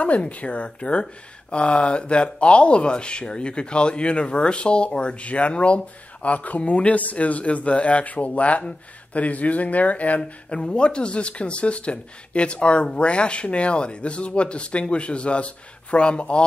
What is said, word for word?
common character uh, that all of us share. You could call it universal or general. Uh, communis is, is the actual Latin that he's using there. And, and what does this consist in? It's our rationality. This is what distinguishes us from all